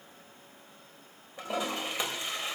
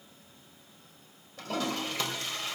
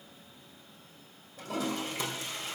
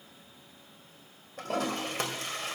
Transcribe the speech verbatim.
(no speech)